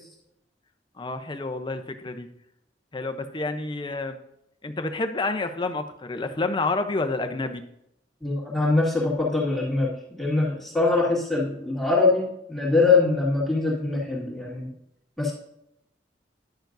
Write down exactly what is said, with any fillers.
آه، حلوة والله الفكرة دي، حلوة بس يعني آه، أنت بتحب أنهي أفلام أكتر، الأفلام العربي والّا الأجنبي؟ أنا عن نفسي بفضل الأجنبي، لأن الصراحة بحس العربي نادرا لما بينزل فيلم حلو يعني. مثلا